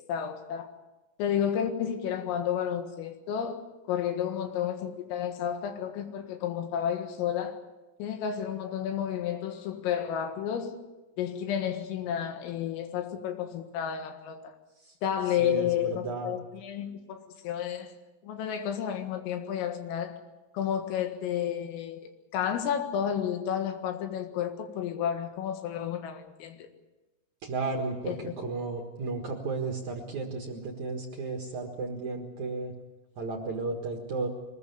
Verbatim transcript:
exhausta. Te digo que ni siquiera jugando baloncesto, corriendo un montón me sentí tan exhausta, creo que es porque como estaba yo sola, tienes que hacer un montón de movimientos súper rápidos, de esquina en esquina, y estar súper concentrada en la pelota. Sí, es Darle, eh, verdad. controlar bien tus posiciones, un montón de cosas al mismo tiempo y al final como que te cansa todo el- todas las partes del cuerpo por igual, no es como solo una, ¿me entiendes? Claro, y porque Entonces, como nunca puedes estar quieto, siempre tienes que estar pendiente a la pelota y todo.